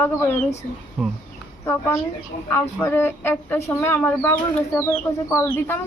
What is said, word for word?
আগে বয়ে রয়েছে তখন আমার একটা সময় আমার বাবুর কাছে কাছে কল দিতাম